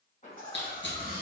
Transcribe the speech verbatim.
(no speech)